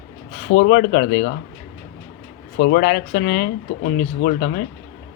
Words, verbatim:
forward कर देगा, forward direction में है तो उन्नीस वोल्ट हमें